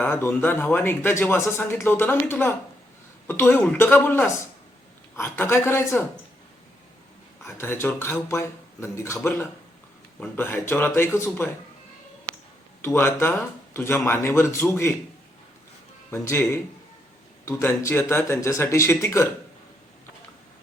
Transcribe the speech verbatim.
दोनदा नावाने एकदा जेव्हा असं सांगितलं होतं ना मी तुला, मग तू हे उलट का बोललास? आता काय करायचं? आता ह्याच्यावर काय उपाय? नंदी घाबरला, म्हणतो ह्याच्यावर आता एकच उपाय, तू आता तुझ्या मानेवर जू घे, म्हणजे तू त्यांची आता त्यांच्यासाठी शेती कर.